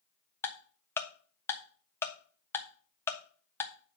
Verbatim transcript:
(no speech)